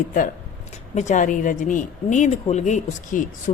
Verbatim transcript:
भीतर बेचारी रजनी, नींद खुल गई उसकी।